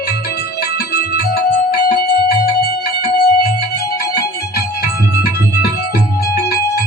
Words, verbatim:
(no speech)